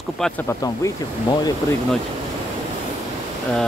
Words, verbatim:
купаться, потом выйти в море, прыгнуть.